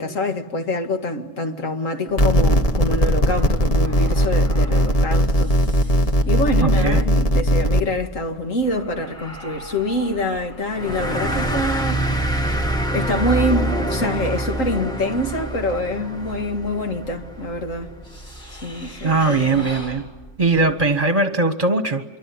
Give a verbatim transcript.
¿sabes? Después de algo tan, tan traumático como, como el holocausto, como vivir eso del de holocausto. Y bueno, okay. nada, decidió emigrar a Estados Unidos para reconstruir su vida y tal, y la verdad que está, está muy, o sea, es súper intensa, pero es muy, muy bonita, la verdad. Sí, sí. Ah, bien, bien, bien. ¿Y de Oppenheimer te gustó mucho?